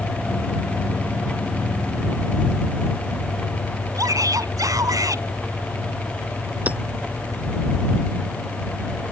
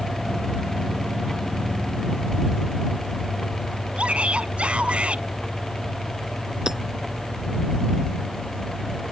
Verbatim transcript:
(no speech)